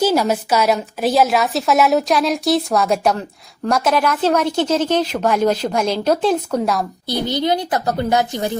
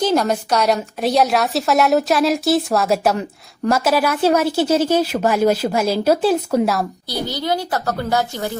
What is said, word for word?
అందరికీ నమస్కారం. రియల్ రాశి ఫలాలు ఛానల్ కి స్వాగతం. మకర రాశి వారికి జరిగే శుభాలు అశుభాలేంటో తెలుసుకుందాం. ఈ వీడియోని తప్పకుండా చివరి